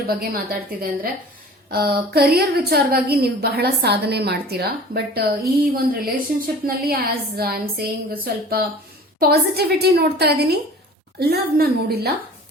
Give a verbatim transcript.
ಬಗ್ಗೆ ಮಾತಾಡ್ತಿದೆ ಅಂದ್ರೆ ಕರಿಯರ್ ವಿಚಾರವಾಗಿ ನೀವು ಬಹಳ ಸಾಧನೆ ಮಾಡ್ತೀರಾ. ಬಟ್ ಈ ಒಂದು ರಿಲೇಶನ್ಶಿಪ್ ನಲ್ಲಿ ಆಸ್ ಐ ಆಮ್ ಸೇಯಿಂಗ್ ಸ್ವಲ್ಪ ಪಾಸಿಟಿವಿಟಿ ನೋಡ್ತಾ ಇದ್ದೀನಿ, ಲವ್ ನ ನೋಡಿಲ್ಲ.